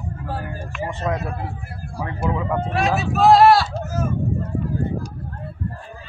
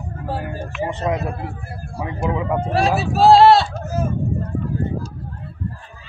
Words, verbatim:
সমস্যা হয় অনেক বড় বড় পাথরগুলা